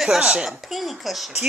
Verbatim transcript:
cushion. Up, a penny cushion.